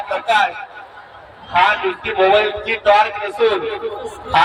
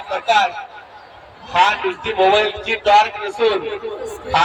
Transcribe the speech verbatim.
प्रकार हा नुसती मोबाईलची टॉर्च नसून